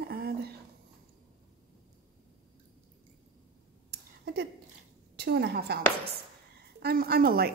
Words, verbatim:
add, I did two and a half ounces. I'm, I'm a light